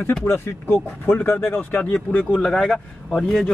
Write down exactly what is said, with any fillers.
फिर पूरा सीट को फोल्ड कर देगा, उसके बाद ये पूरे को लगाएगा और ये जो